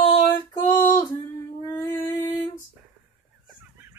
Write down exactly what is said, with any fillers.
golden rings.